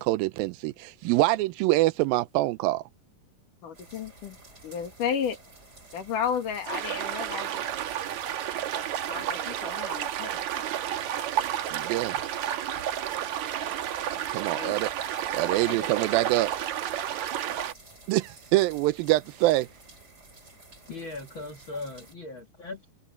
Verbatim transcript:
codependency. You, why didn't you answer my phone call? Codependency. You didn't say it. That's where I was at. I didn't realize it. Yeah. Come on, Elder. Elder Adrian coming back up. What you got to say? Yeah, because, uh, yeah, that's